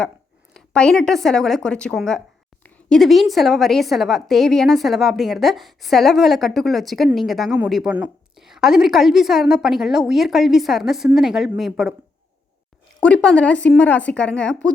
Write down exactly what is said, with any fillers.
பயனற்ற செலவுகளை குறைச்சிக்கோங்க. இது வீண் செலவா வரைய செலவா தேவையான செலவா அப்படிங்கிறத செலவுகளை கட்டுக்குள்ள வச்சுக்க நீங்கள் தாங்க முடிவு பண்ணணும். அதேமாதிரி கல்வி சார்ந்த பணிகளில் உயர்கல்வி சார்ந்த சிந்தனைகள் மேம்படும். குறிப்பாக அந்த சிம்ம ராசிக்காரங்க புது